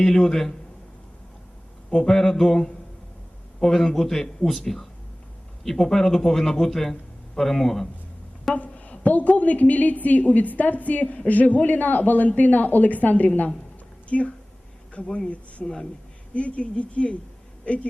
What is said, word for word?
Люди, попереду повинен бути успіх. І попереду повинна бути перемога. Полковник міліції у відставці Жиголіна Валентина Олександрівна. Тих, кого нет з нами. І цих дітей, этих